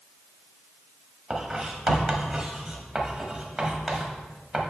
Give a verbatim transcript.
(no speech)